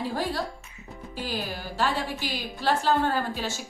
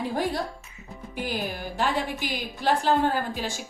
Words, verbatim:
आणि होय ग, ते दादा पैकी क्लास लावणार आहे म्हणते तिला शिक